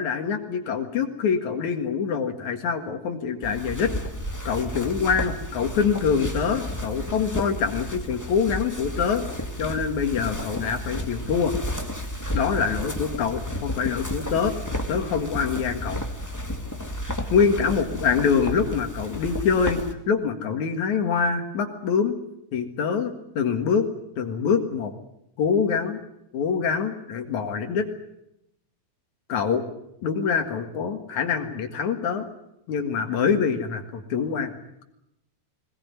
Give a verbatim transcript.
đã nhắc với cậu trước khi cậu đi ngủ rồi, tại sao cậu không chịu chạy về đích? Cậu chủ quan, cậu khinh thường tớ, cậu không coi trọng cái sự cố gắng của tớ, cho nên bây giờ cậu đã phải chịu thua. Đó là lỗi của cậu, không phải lỗi của tớ. Tớ không có ăn gia cậu. Nguyên cả một đoạn đường, lúc mà cậu đi chơi, lúc mà cậu đi hái hoa, bắt bướm, thì tớ từng bước, từng bước một cố gắng, cố gắng để bò đến đích. Cậu, đúng ra cậu có khả năng để thắng tớ, nhưng mà bởi vì là cậu chủ quan.